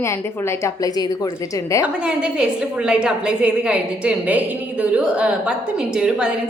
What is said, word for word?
ഞാൻ ഫുള്ളായിട്ട് അപ്ലൈ ചെയ്ത് കൊടുത്തിട്ടുണ്ട്. അപ്പോൾ ഞാൻ എൻ്റെ ഫേസിൽ ഫുള്ളായിട്ട് അപ്ലൈ ചെയ്ത് കഴിഞ്ഞിട്ടുണ്ട്. ഇനി ഇതൊരു പത്ത് മിനിറ്റ് ഒരു പതിനഞ്ച്